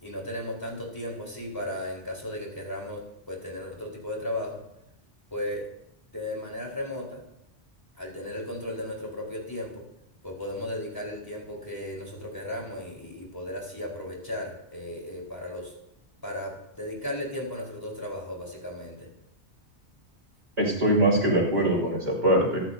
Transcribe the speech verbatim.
y no tenemos tanto tiempo así para, en caso de que queramos pues, tener otro tipo de trabajo, pues de manera remota, al tener el control de nuestro propio tiempo, pues podemos dedicar el tiempo que nosotros queramos y, y poder así aprovechar eh, eh, para, los, para dedicarle tiempo a nuestros dos trabajos básicamente. Estoy más que de acuerdo con esa parte.